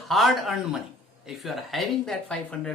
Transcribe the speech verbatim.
hard earned money. If you are having that five hundred